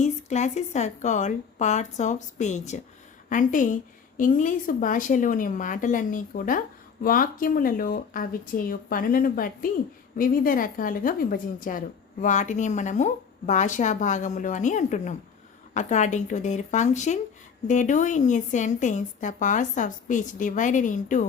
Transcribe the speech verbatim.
These classes are called parts of speech. అంటే English భాషలోని మాటలన్నీ కూడా వాక్యములలో అవి చేయు పనులను బట్టి వివిధ రకాలుగా విభజించారు. వాటిని మనము భాషా భాగములు అని అంటున్నాం. According to their function, they do in a sentence the parts of speech divided into